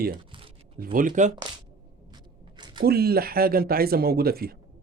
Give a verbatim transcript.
الفولكا كل حاجة انت عايزها موجودة فيها.